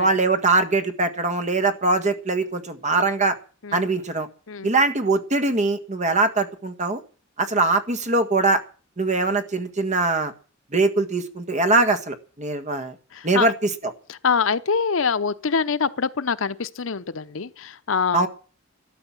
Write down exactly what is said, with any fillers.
వాళ్ళేవో టార్గెట్లు పెట్టడం, లేదా ప్రాజెక్ట్‌లవి కొంచెం భారంగా హ్మ్. అనిపించడం. హ్మ్. ఇలాంటి ఒత్తిడిని నువ్వెలా తట్టుకుంటావు? అసలు ఆఫీస్‌లో కూడా నువ్వేమన్నా చిన్న చిన్న బ్రేకులు తీసుకుంటూ ఎలాగసలు నిర్వ ఆ! నిర్వర్తిస్తావు? ఆ! అయితే ఆ ఒత్తిడనేది అప్పుడప్పుడు నాకనిపిస్తూనే ఉంటదండి. ఆహ్, అవును.